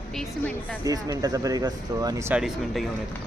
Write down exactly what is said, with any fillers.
तीस मिनिटाचा तीस मिनिटाचा ब्रेक असतो आणि चाळीस मिनिटं घेऊन येतो.